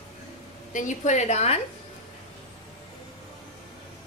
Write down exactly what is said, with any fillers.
Then you put it on.